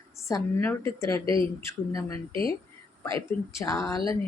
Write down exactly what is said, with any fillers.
సన్నటి thread ఎంచుకున్నామంటే piping చాలా